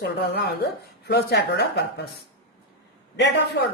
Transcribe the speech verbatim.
சொல்றது தான் வந்து ஃப்ளோ சார்ட்டோட பர்பஸ். Data flow